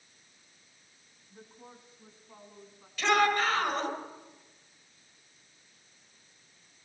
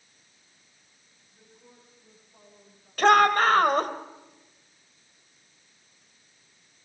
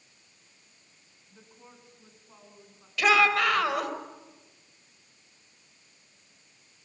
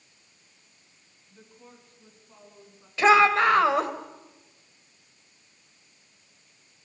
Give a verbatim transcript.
Carmel!